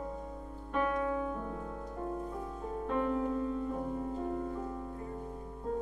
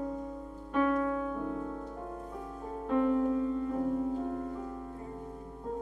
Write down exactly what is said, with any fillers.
(no speech)